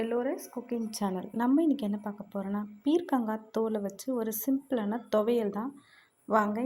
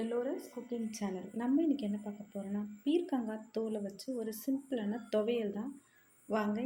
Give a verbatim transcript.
எல்லோரஸ் cooking channel. நம்ம இன்றைக்கி என்ன பார்க்க போகிறோன்னா பீர்க்கங்காய் தோலை வச்சு ஒரு சிம்பிளான துவையல் தான். வாங்க